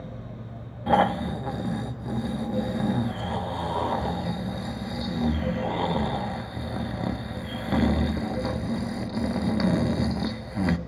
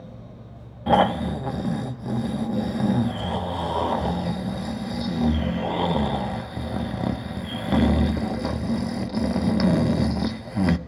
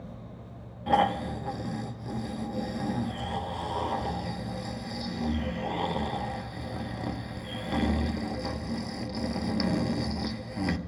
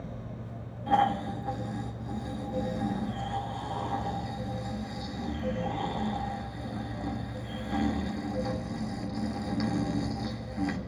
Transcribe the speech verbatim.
(no speech)